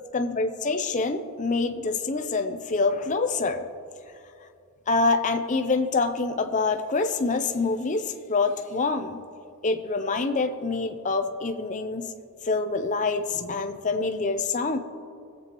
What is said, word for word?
Conversation made the season feel closer. Uh, and even talking about Christmas movies brought warmth. It reminded me of evenings filled with lights and familiar sounds.